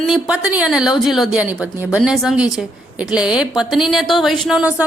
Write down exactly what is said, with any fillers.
ની પત્ની અને લવજી લોધિયાની પત્ની બંને સંગી છે, એટલે એ પત્નીને તો વૈષ્ણવનો સંગ